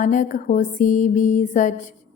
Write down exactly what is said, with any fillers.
ਨਾਨਕ ਹੋਸੀ ਵੀ ਸਚ।